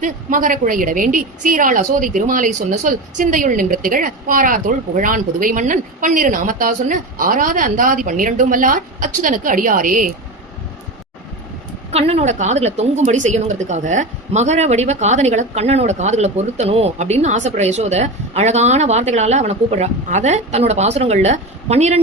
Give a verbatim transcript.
மகர குழையிட வேண்டி சீராள் அசோதை திருமாலை சொன்ன சொல் சிந்தையுள் நின்று திகழ வாரார் தோள் புகழான் புதுவை மன்னன் பன்னிரு நாமத்தா சொன்ன ஆராத அந்தாதி பன்னிரண்டும் வல்லார் அச்சுதனுக்கு அடியாரே. கண்ணனோட காதுகளை தொங்கும்படி செய்யணுங்கிறதுக்காக மகர வடிவ காதணிகளை கண்ணனோட காதுகளை பொருத்தணும் அப்படின்னு ஆசைப்படுற யசோத அழகான வார்த்தைகளால அவனை கூப்பிடுறா. அத தன்னோட பாசுரங்கள்ல பன்னிரண்டு